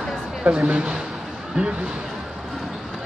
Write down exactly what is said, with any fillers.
Element.